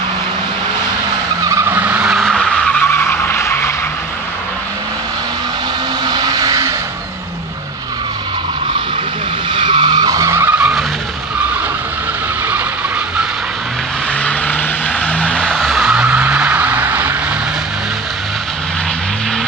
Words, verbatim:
(no speech)